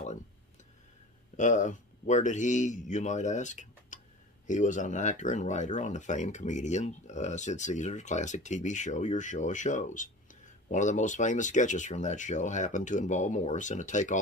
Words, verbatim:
Uh, where did he, you might ask? He was an actor and writer on the famed comedian uh, Sid Caesar's classic T V show, Your Show of Shows. One of the most famous sketches from that show happened to involve Morris in a takeoff